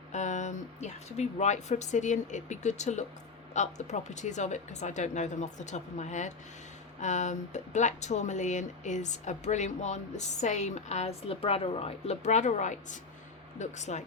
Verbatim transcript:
Um, you have to be right for obsidian. It'd be good to look up the properties of it because I don't know them off the top of my head. Um, but black tourmaline is a brilliant one, the same as labradorite. Labradorite looks like